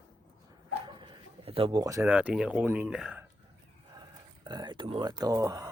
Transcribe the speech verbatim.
Ito bukas na natin yung kunin. Uh, ito mga to.